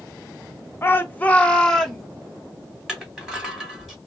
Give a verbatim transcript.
Anfahren!